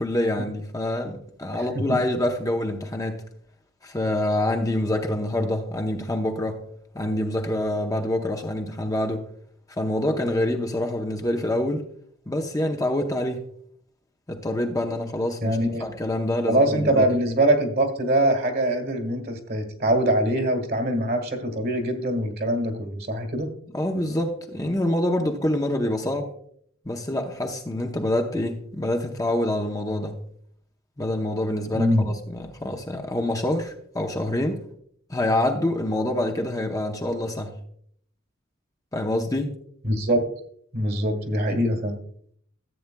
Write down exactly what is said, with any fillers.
كلية عندي، فعلى طول عايش بقى في جو الامتحانات. فعندي مذاكرة النهاردة، عندي امتحان بكرة، عندي مذاكرة بعد بكرة عشان عندي امتحان بعده. فالموضوع كان غريب بصراحة بالنسبة لي في الأول، بس يعني اتعودت عليه. اضطريت بقى إن أنا خلاص مش هينفع يعني الكلام ده، لازم خلاص أقوم انت بقى أذاكر. بالنسبة لك الضغط ده حاجة قادر ان انت تت- تتعود عليها وتتعامل معاها بشكل طبيعي جدا والكلام ده كله، صح كده؟ اه بالظبط، يعني هو الموضوع برضو بكل مرة بيبقى صعب، بس لا، حاسس إن أنت بدأت إيه بدأت تتعود على الموضوع ده. بدل الموضوع بالنسبة لك امم خلاص، ما خلاص يعني هما شهر أو شهرين هيعدوا، الموضوع بعد كده هيبقى إن شاء الله سهل. فاهم قصدي؟ بالظبط بالظبط، دي حقيقة فعلا.